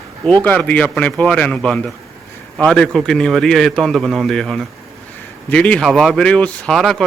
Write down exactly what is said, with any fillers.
ਉਹ ਕਰਦੀ ਆਪਣੇ ਫੁਹਾਰਿਆਂ ਨੂੰ ਬੰਦ। ਆਹ ਦੇਖੋ ਕਿੰਨੀ ਵਧੀਆ ਇਹ ਧੁੰਦ ਬਣਾਉਂਦੇ ਆ। ਹੁਣ ਜਿਹੜੀ ਹਵਾ ਵੀਰੇ ਉਹ ਸਾਰਾ